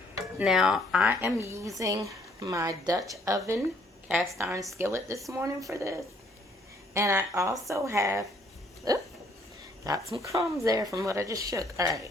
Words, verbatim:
Now, I am using my Dutch oven cast iron skillet this morning for this. And I also have, oops, got some crumbs there from what I just shook. All right.